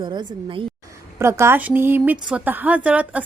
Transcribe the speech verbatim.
गरज नाही. प्रकाश नेहमीच स्वतः जळत